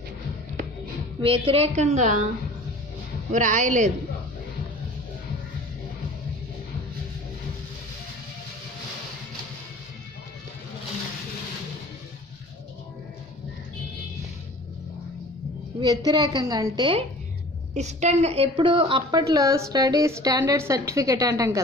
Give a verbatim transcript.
వ్యతిరేకంగా వ్రాయలేదు. వ్యతిరేకంగా అంటే ఇష్టంగా ఎప్పుడు అప్పట్లో స్టడీ స్టాండర్డ్ సర్టిఫికేట్ అంటాం కదా,